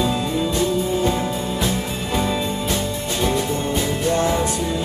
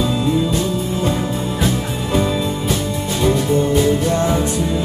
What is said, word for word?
(no speech)